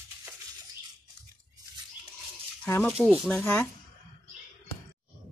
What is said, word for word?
หามาปลูกนะคะ